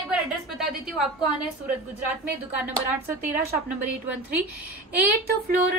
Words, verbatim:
एक बार एड्रेस बता देती हूँ, आपको आना है सूरत गुजरात में, दुकान नंबर आठ सौ तेरह, shop number eight one three, eight floor